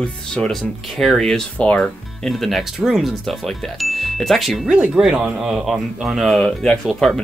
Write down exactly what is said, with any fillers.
so it doesn't carry as far into the next rooms and stuff like that. It's actually really great on uh, on on uh, the actual apartment